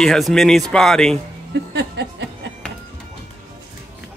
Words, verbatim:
He has Minnie's body.